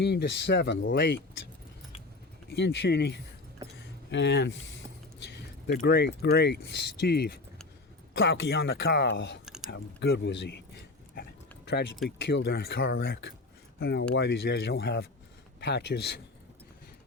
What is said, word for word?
to seven late in Cheney, and the great, great Steve Klauke on the call. How good was he? Tragically killed in a car wreck. I don't know why these guys don't have patches